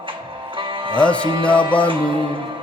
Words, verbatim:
Asinabalu